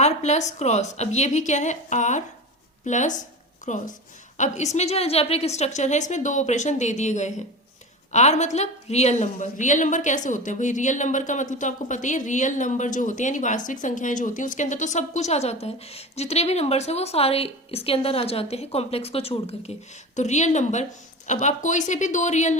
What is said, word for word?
Are plus cross, अब ये भी क्या है आर प्लस क्रॉस। अब इसमें जो अलजेब्रिक स्ट्रक्चर है इसमें दो ऑपरेशन दे दिए गए हैं। आर मतलब रियल नंबर, रियल नंबर कैसे होते हैं भाई, रियल नंबर का मतलब तो आपको पता ही है, रियल नंबर जो होते हैं यानी वास्तविक संख्याएं जो होती हैं उसके अंदर तो सब कुछ आ जाता है, जितने भी नंबर्स हैं वो सारे इसके अंदर आ जाते हैं कॉम्प्लेक्स को छोड़ करके। तो रियल नंबर, अब आप कोई से भी दो रियल